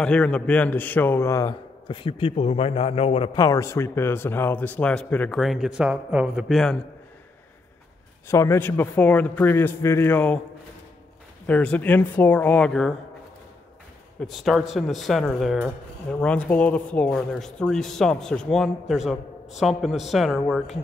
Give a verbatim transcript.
Out here in the bin to show uh, the few people who might not know what a power sweep is and how this last bit of grain gets out of the bin. So I mentioned before in the previous video, there's an in-floor auger. It starts in the center there, and it runs below the floor, and there's three sumps. There's one, there's a sump in the center where it can